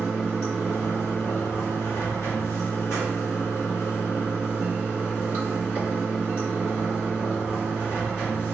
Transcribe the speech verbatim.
(no speech)